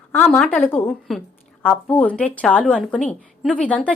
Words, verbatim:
ఆ మాటలకు అప్పు ఉంటే చాలు అనుకుని నువ్వు ఇదంతా